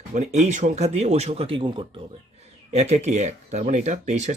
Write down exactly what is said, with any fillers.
মানে এই সংখ্যা দিয়ে ওই সংখ্যাকে গুণ করতে হবে, এক একে এক, তার মানে এটা তেইশের